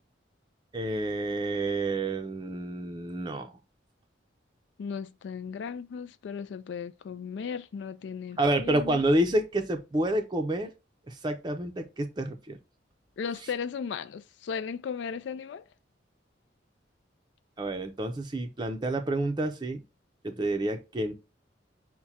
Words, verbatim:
Eh, no. No está en granjas, pero se puede comer, no tiene A ver, pero cuando filo. dices que se puede comer, exactamente a qué te refieres. Los seres humanos suelen comer ese animal. A ver, entonces si plantea la pregunta así, yo te diría que